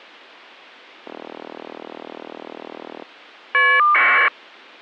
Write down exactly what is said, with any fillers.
(no speech)